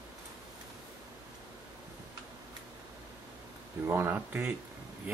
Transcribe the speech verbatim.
You want an update?